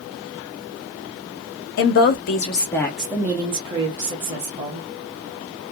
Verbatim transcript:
In both these respects, the meetings proved successful.